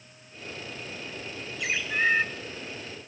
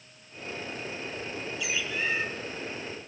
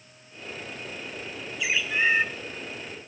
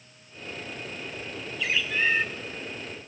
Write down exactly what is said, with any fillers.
(no speech)